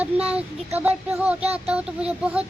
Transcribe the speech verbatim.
अब मैं कबर पे हो के आता हूँ तो मुझे बहुत